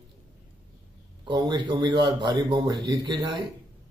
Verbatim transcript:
कांग्रेस के उम्मीदवार भारी बहुमत से जीत के जाएं।